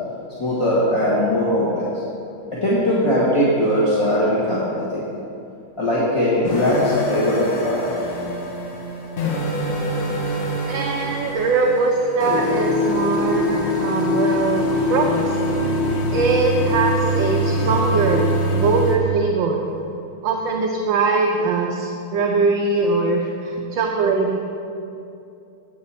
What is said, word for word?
smoother, and more complex. I tend to gravitate towards Arabica, I think. I like a nuanced flavor profile. And Robusta is more um, well robust. It has a stronger, bolder flavor, often described as rubbery or chocolatey.